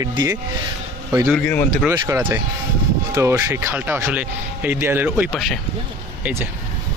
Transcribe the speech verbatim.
দিয়ে ওই দুর্গের মধ্যে প্রবেশ করা যায়। তো সেই খালটা আসলে এই দেয়ালের ওই পাশে, এই যে